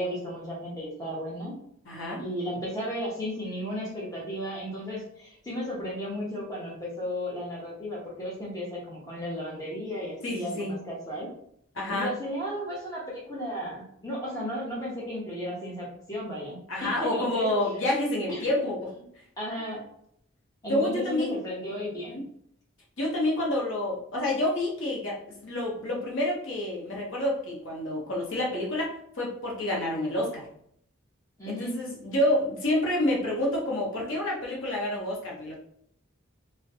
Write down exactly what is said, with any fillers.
he visto mucha gente y estaba buena, Ajá. y la empecé a ver así sin ninguna expectativa. Entonces, sí me sorprendió mucho cuando empezó la narrativa, porque ves que empieza como con la lavandería y Sí, así, sí, algo más sí. casual. Y yo así Ajá. de, ah, pues una película, no, o sea, no, no pensé que incluyera ciencia ficción, vaya. Ajá, o Entonces, como viajes en el tiempo. ajá, Yo, yo entonces sí me también, sorprendió y bien. yo también cuando lo, o sea, yo vi que ga- lo, lo primero que me recuerdo que cuando conocí la película fue porque ganaron el Oscar. Ujú. Entonces, yo siempre me pregunto como, ¿por qué una película gana un Oscar, Leo?